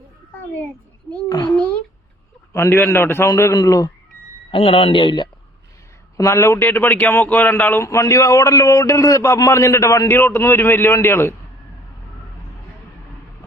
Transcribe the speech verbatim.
വണ്ടി വരണ്ടോട്ടെ, സൗണ്ട് കേൾക്കണ്ടല്ലോ. അങ്ങനെ വണ്ടിയാവില്ല. നല്ല കുട്ടിയായിട്ട് പഠിക്കാൻ നോക്കോ രണ്ടാളും. വണ്ടി ഓടല്ലോ, ഓടരുത്. അപ്പം പറഞ്ഞിട്ട് വണ്ടി റോട്ടിൽ നിന്ന് വരും വലിയ വണ്ടികള്.